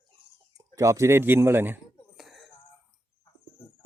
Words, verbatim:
จอบที่ได้ยินมาเลยเนี่ย